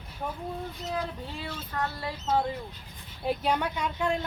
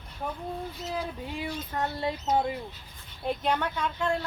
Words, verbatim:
সবুজের ভিউ ছাড়লেই পারেও এই গ্যামা কার কারে